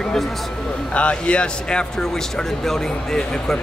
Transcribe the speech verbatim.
business? Uh, yes, after we started building the equipment.